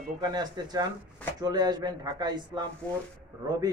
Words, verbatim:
দোকানে আসতে চান চলে আসবেন ঢাকা ইসলামপুর রবি